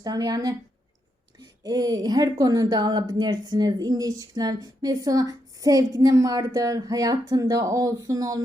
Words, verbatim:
Yani e, her konuda alabilirsiniz. İlişkiler mesela sevginin vardır, hayatında olsun olmasın.